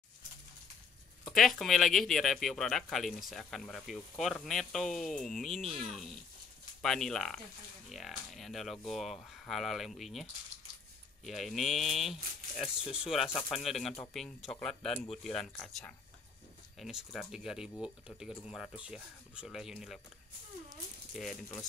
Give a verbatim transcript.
Oke, kembali lagi di review produk. Kali ini saya akan mereview Cornetto Mini Vanilla. Ya, ini ada logo halal M U I-nya. Ya, ini es susu rasa vanila dengan topping coklat dan butiran kacang. Ini sekitar tiga ribu atau tiga ribu lima ratus ya, produksi oleh Unilever. Oke, informasi